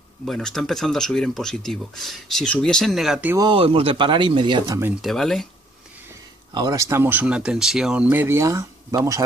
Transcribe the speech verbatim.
Bueno, está empezando a subir en positivo. Si subiese en negativo hemos de parar inmediatamente, ¿vale? Ahora estamos en una tensión media. Vamos a